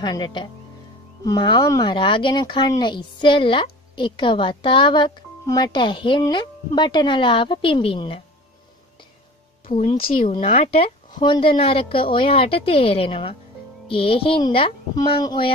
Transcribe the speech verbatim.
කනට. මාව මරාගෙන කන්න ඉස්සෙල්ලා එක වතාවක් මට ඇහෙන්න බටනලාව පිඹින්න. පුංචි උනාට හොඳ නරක ඔයාට තේරෙනවා. ඒ හින්දා මං ඔය